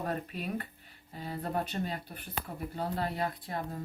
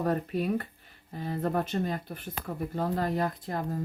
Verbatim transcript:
Overpink. Zobaczymy, jak to wszystko wygląda. Ja chciałabym